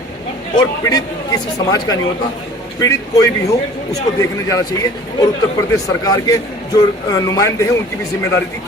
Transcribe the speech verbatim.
और पीड़ित किसी समाज का नहीं होता, पीड़ित कोई भी हो उसको देखने जाना चाहिए और उत्तर प्रदेश सरकार के जो नुमाइंदे हैं उनकी भी जिम्मेदारी थी।